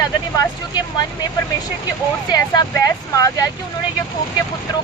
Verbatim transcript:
नगर निवासियों के मन में परमेश्वर की ओर से ऐसा बहस आ गया कि उन्होंने याकूब के पुत्रों